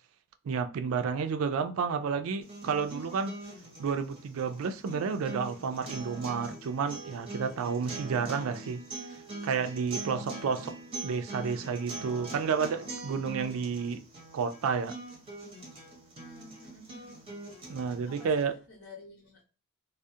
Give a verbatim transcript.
nyiapin barangnya juga gampang. Apalagi kalau dulu kan dua ribu tiga belas sebenarnya udah ada Alfamart, Indomart, cuman ya kita tahu masih jarang gak sih, kayak di pelosok-pelosok desa-desa gitu kan, gak ada gunung yang di kota ya. Nah jadi kayak